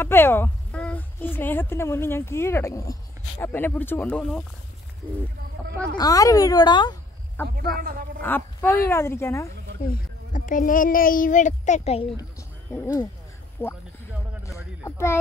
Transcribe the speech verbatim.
അപ്പയോ ഈ സ്നേഹത്തിന്റെ മുന്നിൽ ഞാൻ കീഴടങ്ങി. അപ്പനെ പിടിച്ചു കൊണ്ടുപോകുന്നു. ആര് വീഴുവടാ? അപ്പ വീഴാതിരിക്കാനാ? അപ്പനെ ഇവിടുത്തെ കൈ